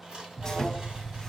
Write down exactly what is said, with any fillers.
(no speech)